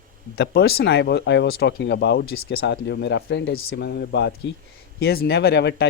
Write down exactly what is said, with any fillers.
the person I I was talking about, जिसके साथ जो मेरा फ्रेंड है जिससे मैंने बात की, he has never ever touch